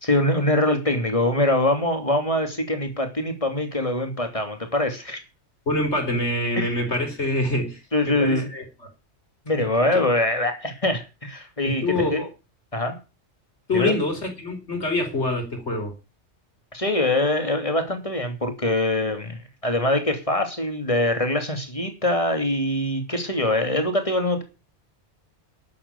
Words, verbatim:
Sí, un, un error técnico. Mira, vamos, vamos a decir que ni para ti ni para mí que los dos empatamos, ¿te parece? Un empate me, me, me parece, Sí, me sí, parece sí. adecuado. Mire, pues, Estuvo, pues, y que te... eh, estuvo, Ajá, estuvo lindo, dímelo. vos sabés que nun- nunca había jugado este juego. Sí, es, es- es bastante bien porque mm, además de que es fácil, de reglas sencillitas y qué sé yo, es educativo al mismo tiempo.